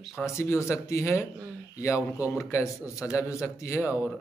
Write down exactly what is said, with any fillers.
फांसी भी हो सकती है या उनको उम्र कैद सजा भी हो सकती है और